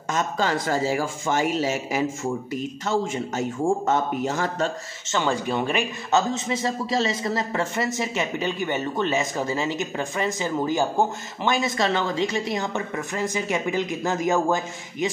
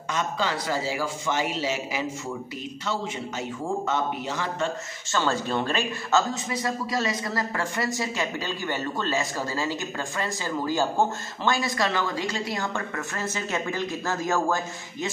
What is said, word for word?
आपका आंसर आ जाएगा five lakh and forty thousand. I hope आप यहां तक समझ गए होंगे, राइट। अभी उसमें से आपको क्या लेस करना है, प्रेफरेंस शेयर कैपिटल की वैल्यू को लेस कर देना है, यानी कि प्रेफरेंस शेयर मूडी आपको माइनस करना होगा। देख लेते हैं यहाँ पर प्रेफरेंस शेयर कैपिटल कितना दिया हुआ है, ये